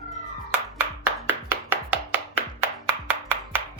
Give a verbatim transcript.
(no speech)